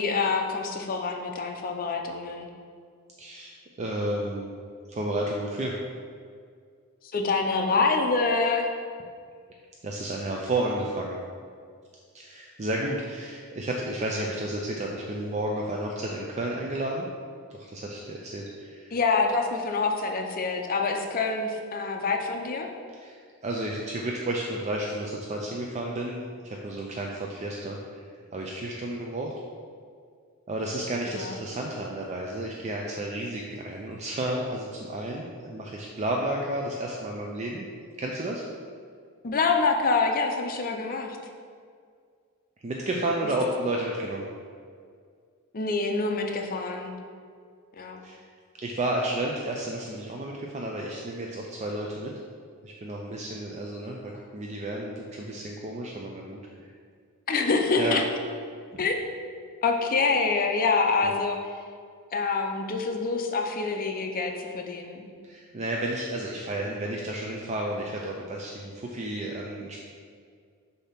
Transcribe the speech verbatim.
Wie, äh, kommst du voran mit deinen Vorbereitungen? Ähm, Vorbereitung wofür? Für deine Reise? Das ist eine hervorragende Frage. Sehr gut. Ich hatte ich weiß nicht, ob ich das erzählt habe. Ich bin morgen auf eine Hochzeit in Köln eingeladen. Doch, das hatte ich dir erzählt. Ja, du hast mir von 'ner Hochzeit erzählt, aber ist Köln f äh, weit von dir? Also, ich theoretisch bräuchte ich nur drei Stunden, das letzte Mal, als ich hingefahren bin. Ich habe nur so 'n kleinen Ford Fiesta, habe ich vier Stunden gebraucht. Aber das ist gar nicht das Ja. Interessante an der Reise. Ich gehe ein, zwei Risiken ein. Und zwar also, zum einen mache ich BlaBlaCar das erste Mal in meinem Leben. Kennst du das? BlaBlaCar, ja, das habe ich schon mal gemacht. Mitgefahren oder auch Leute mitgenommen? Ne, nur mitgefahren. Ja. Ich war als Student erst Semester bin ich auch mal mitgefahren, aber ich nehme jetzt auch zwei Leute mit. Ich bin auch 'n bisschen also, ne, mal gucken, wie die werden. Wirkt schon 'n bisschen komisch, aber na gut. Ja. Okay, ja, also, ähm, du versuchst auf viele Wege Geld zu verdienen. Na ja, wenn ich also, ich fahre ja hin wenn ich da schon hinfahre und ich werde dort, weiß ich nicht, 'n Fuffi an Sp